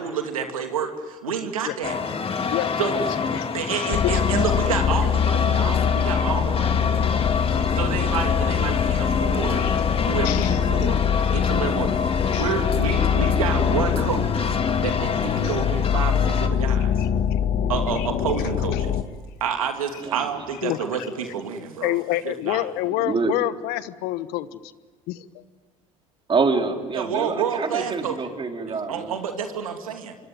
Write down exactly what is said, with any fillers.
Look at that play work. We ain't got that. Yeah. So, and, and, and, and look, we got all the money. We got all the money. So they like, they like, you know, we're it's a little more. We're, we, we got one coach that can control five, six different guys. A, a, opposing coaches. I, I just, I don't think that's a recipe for winning, bro. Hey, hey, world, hey, world, world class opposing coaches. Oh yeah, yeah, world, world class coaches. On, on, but that's what I'm saying.